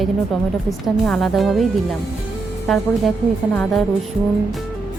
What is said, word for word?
এই জন্য টমেটো পেস্টটা আমি আলাদাভাবেই দিলাম। তারপরে দেখো এখানে আদা রসুন